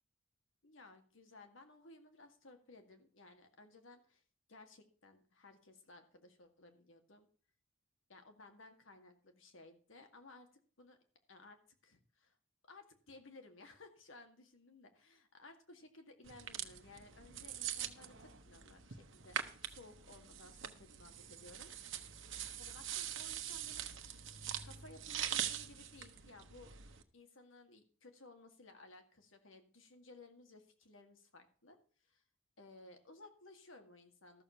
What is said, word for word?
Ya güzel. Ben o huyumu biraz törpüledim. Yani önceden gerçekten herkesle arkadaş olabiliyordum. Yani o benden kaynaklı bir şeydi. Ama artık bunu e, artık artık diyebilirim ya. Şu an düşündüm de. Artık o şekilde ilerlemiyorum. Yani önce insanlarla tabii normal bir şekilde soğuk olmadan sohbet muhabbet ediyorum. Sonra baktım ki o insan benim kafa yapıma uygun gibi değil. Ya bu insanın kötü olmasıyla alakası yok. Hani düşüncelerimiz ve fikirlerimiz farklı. Ee, uzaklaşıyorum o insanla.